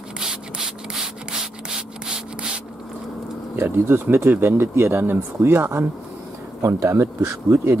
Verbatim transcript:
Ja, dieses Mittel wendet ihr dann im Frühjahr an und damit besprüht ihr